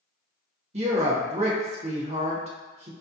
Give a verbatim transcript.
"You're a brick, sweetheart," he